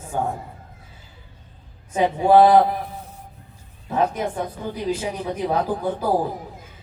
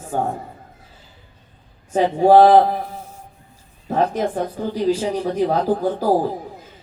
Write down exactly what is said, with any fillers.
સાહેબ હું આ ભારતીય સંસ્કૃતિ વિશેની બધી વાતો કરતો હોય